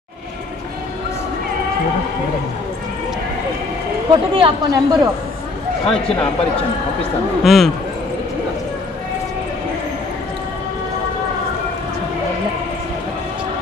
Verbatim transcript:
కొట్టది అప్ప నెంబరు ఇచ్చిన నంబర్ ఇచ్చాను పంపిస్తాను.